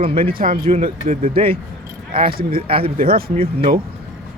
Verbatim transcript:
many times during the, the, the day, asking, asking if they heard from you. No.